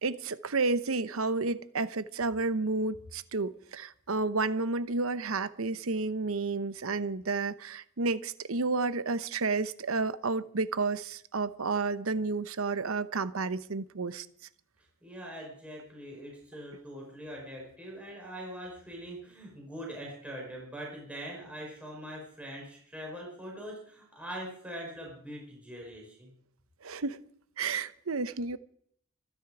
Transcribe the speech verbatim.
It's crazy how it affects our moods too. Uh, one moment you are happy seeing memes, and the next you are uh, stressed uh, out because of all the news or uh, comparison posts. Yeah, exactly. It's uh, totally addictive, and I was feeling good yesterday. But then I saw my friends' travel photos. I felt a bit jealous. you